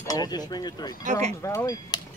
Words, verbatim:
Oh, okay. Just ring her three. Okay. Valley.